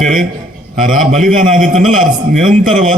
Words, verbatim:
ಆ ಬಲಿದಾನ ಆದಿತ್ತನ್ನಲ್ಲ ನಿರಂತರವಾದ